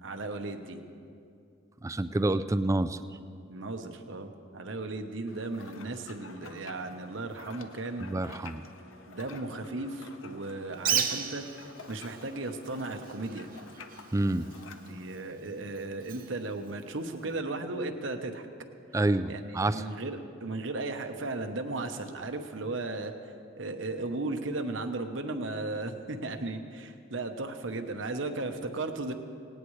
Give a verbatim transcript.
علاء ولي الدين. عشان كده قلت الناظر. ناظر اه علاء ولي الدين ده من الناس اللي يعني الله يرحمه، كان الله يرحمه دمه خفيف، وعارف انت مش محتاج يصطنع الكوميديا. امم يعني آه، انت لو ما تشوفه كده لوحده انت تضحك ايوه يعني، عسل. من غير من غير اي حاجه، فعلا دمه عسل، عارف اللي هو آه، آه، قبول كده من عند ربنا، ما يعني لا تحفه جدا. انا عايز اقول لك أنا افتكرته